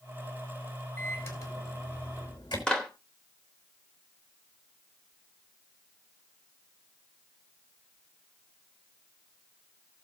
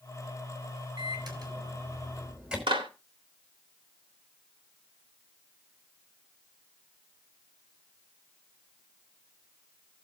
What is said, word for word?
(no speech)